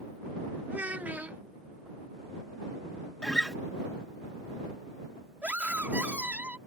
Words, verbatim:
Mama.